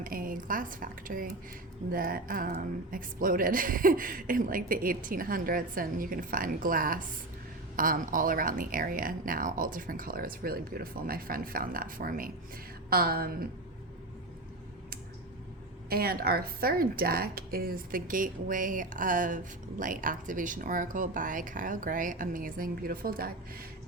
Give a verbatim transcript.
a glass factory that um, exploded in like the eighteen hundreds, and you can find glass um, all around the area now, all different colors, really beautiful. My friend found that for me. Um, and our third deck is the Gateway of Light Activation Oracle by Kyle Gray. Amazing, beautiful deck.